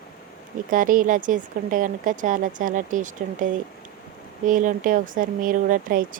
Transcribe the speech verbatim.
ఈ కర్రీ ఇలా చేసుకుంటే కనుక చాలా చాలా టేస్ట్ ఉంటుంది. వీలుంటే ఒకసారి మీరు కూడా ట్రై